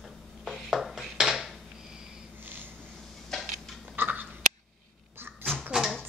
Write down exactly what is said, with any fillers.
Ah, popsicles.